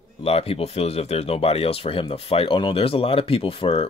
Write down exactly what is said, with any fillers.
A lot of people feel as if there's nobody else for him to fight. Oh no, there's a lot of people for